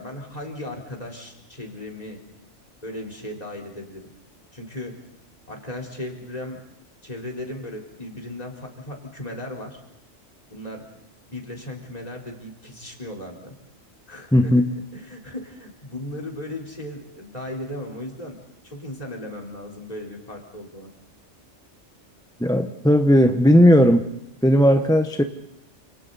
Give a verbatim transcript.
Ben hangi arkadaş çevremi böyle bir şeye dahil edebilirim? Çünkü arkadaş çevrem, çevrelerim böyle birbirinden farklı farklı kümeler var. Bunlar birleşen kümeler de değil, kesişmiyorlar da. Bunları böyle bir şeye dahil edemem. O yüzden çok insan elemem lazım böyle bir parti olduğuna. Ya tabii bilmiyorum. Benim arkadaş